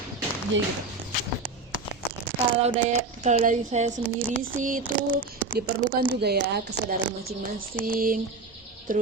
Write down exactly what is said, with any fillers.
Jadi gitu. Kalau dari kalau dari saya sendiri sih itu diperlukan juga ya kesadaran masing-masing.